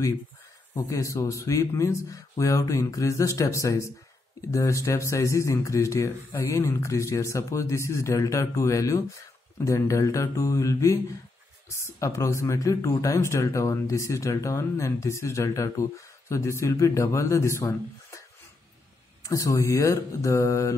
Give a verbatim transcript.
sweep. Okay, so sweep means we have to increase the step size. The step size is increased here, again increased here. Suppose this is delta two value, then delta two will be approximately two times delta one. This is delta one and this is delta two, so this will be double the this one. So here the